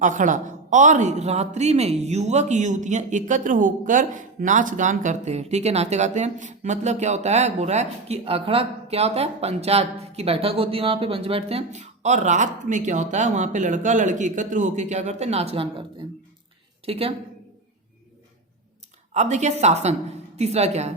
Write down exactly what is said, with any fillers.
अखड़ा। और रात्रि में युवक युवतियां एकत्र होकर नाच गान करते हैं, ठीक है, नाचते गाते हैं। मतलब क्या होता है, बोल रहा है कि अखड़ा क्या होता है, पंचायत की बैठक होती है, वहाँ पे पंच बैठते हैं। और रात में क्या होता है, वहाँ पे लड़का लड़की एकत्र होकर क्या करते हैं, नाच गान करते हैं, ठीक है। अब देखिए शासन, तीसरा क्या है,